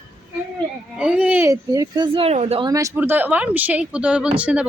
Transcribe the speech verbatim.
Evet. Evet, bir kız var orada. Ona meş burada var mı bir şey? Bu dolabın içinde bak.